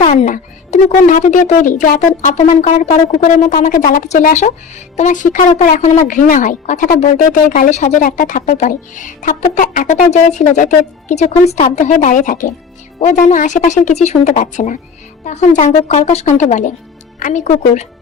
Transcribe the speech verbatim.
তার না। তুমি কোন ধাতু দিয়ে তৈরি যে এত অপমান করার পরও কুকুরের মতো আমাকে জ্বালাতে চলে আসো? তোমার শিক্ষার উপর এখন আমার ঘৃণা হয়। কথাটা বলতেই তের গালে সজোরে একটা থাপ্পড় পড়ে। থাপ্পড়টা এতটাই জোরে ছিল যে তে কিছুক্ষণ স্তব্ধ হয়ে দাঁড়িয়ে থাকে। ও যেন আশেপাশের কিছু শুনতে পাচ্ছে না। তখন জাঙ্কুক কর্কশ কণ্ঠে বলে, আমি কুকুর।